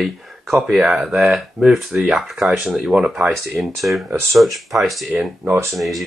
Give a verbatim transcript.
copy it out of there, move to the application that you want to paste it into. As such, paste it in, nice and easy.